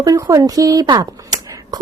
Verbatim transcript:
เป็นคนที่แบบ